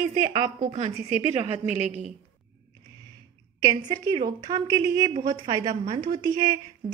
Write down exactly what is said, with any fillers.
इससे आपको खांसी से भी राहत मिलेगी। कैंसर की रोकथाम के लिए बहुत फ़ायदेमंद होती है।